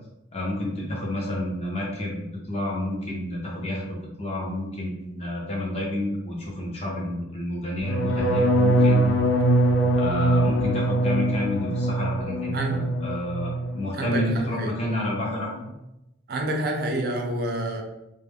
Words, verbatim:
آآ ممكن ت تاخد مثلًا مركب تطلع، ممكن تاخد يخت وتطلع، ممكن آه، تعمل diving وتشوف الشعب الم المرجانية اللي موجودة هناك، ممكن آآ ممكن تاخد تعمل camping في الصحرا وحاجات زي كده. عن آآ مهتم عندك إن أنت حق تروح حقيقي. مكان على البحر الأحمر؟ عندك حق حقيقة. هو